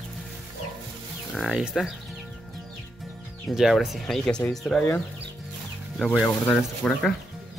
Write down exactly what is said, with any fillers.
Ahí está. Ya, ahora sí, ahí que se distraigan. Le voy a guardar esto por acá.